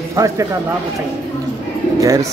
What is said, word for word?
Fast का लाभ उठाइए। गैर